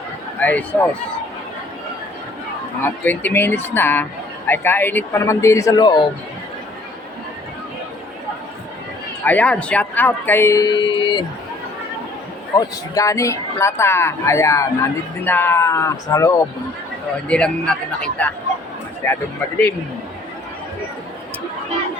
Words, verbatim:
Ay sos. Mga twenty minutes na. Ay kainit pa naman din sa loob. Ayan, shout out kay Coach Gani Plata. Ayan, nandito din na sa loob. So, hindi lang natin nakita. Masyadong madilim.